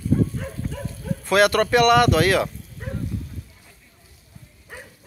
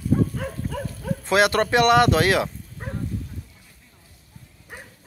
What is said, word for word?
Foi atropelado aí, ó.